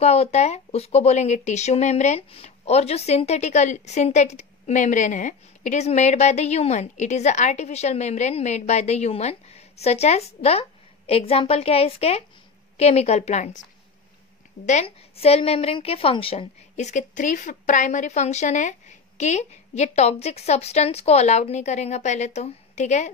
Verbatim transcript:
का होता है उसको बोलेंगे टिश्यू मेम्ब्रेन, और जो सिंथेटिकल सिंथेटिक मेम्ब्रेन है it is made by the human, it is a artificial membrane made by the human such as the example क्या है इसके chemical plants. Then cell membrane के फंक्शन, इसके थ्री प्राइमरी फंक्शन है कि ये toxic substance को अलाउड नहीं करेगा पहले तो, ठीक है,